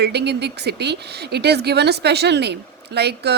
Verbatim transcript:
building in the city, it is given a special name like uh,